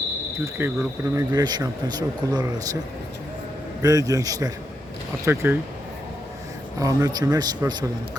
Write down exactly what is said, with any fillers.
Türkiye Grup Premier Güreş Şampiyonası okullar arası B gençler Ataköy Ahmet Cömert Spor Salonu